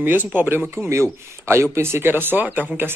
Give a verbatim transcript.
mesmo problema que o meu. Aí eu pensei que era só, tava com que